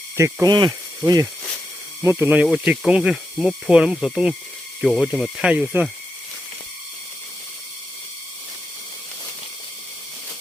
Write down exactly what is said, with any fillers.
chết công này thôi nhỉ một tụi nó nhiều chết công thôi một phô nó một số tông chỗ cho mà thay vô sao